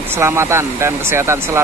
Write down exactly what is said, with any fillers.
keselamatan dan kesehatan selalu.